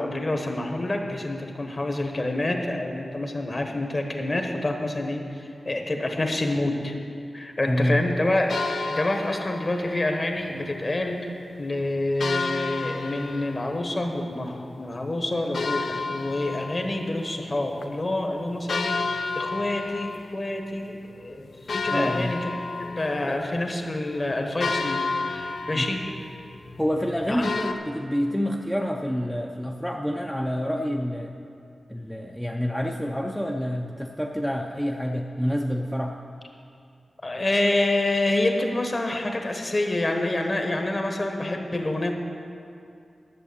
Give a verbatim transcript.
قبل كده واسمعهم لك بحيث إن أنت تكون حافظ الكلمات، أو إن أنت مثلًا عارف إن أنت كلمات فتعرف مثلًا إيه تبقى في نفس المود. أنت فاهم؟ ده بقى ده بقى أصلًا دلوقتي في أغاني بتتقال ل من العروسة لأمها، من العروسة لأخوها، وأغاني بين الصحاب اللي هو اللي هو مثلًا إيه إخواتي إخواتي في كده أغاني كده بتبقى في نفس ال الvibes دي ماشي؟ هو في الأغاني دي بت- بيتم اختيارها في ال- في الأفراح بناء على رأي ال ال يعني العريس والعروسة، ولا بتختار كده أي حاجة مناسبة للفرح؟ آآ هي بتبقى مثلًا حاجات أساسية، يعني يعني يعني أنا مثلًا باحب الأغنية